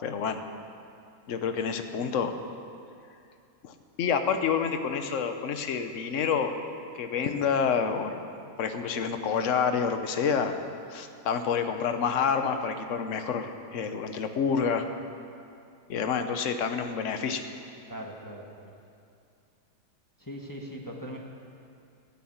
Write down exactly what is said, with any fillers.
Pero bueno, yo creo que en ese punto... Y aparte igualmente con, eso, con ese dinero que venda, o, por ejemplo si vendo collares o lo que sea, también podría comprar más armas para equiparme mejor eh, durante la purga y demás, entonces también es un beneficio. Claro, claro. Sí, sí, sí, totalmente.